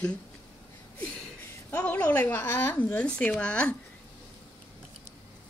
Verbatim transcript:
我好努力畫啊，唔准笑啊！